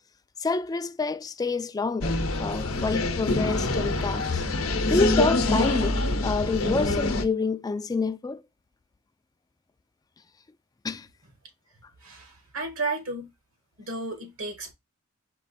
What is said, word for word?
Self respect stays longer, uh, while progress still counts. Do you stop blindly uh, to yourself during unseen effort? I try to, though it takes